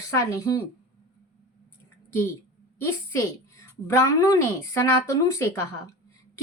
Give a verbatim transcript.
ऐसा नहीं कि इससे ब्राह्मणों ने सनातनों से कहा